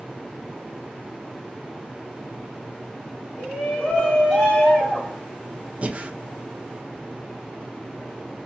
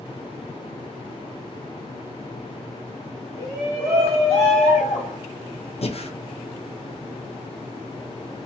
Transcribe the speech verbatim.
(no speech)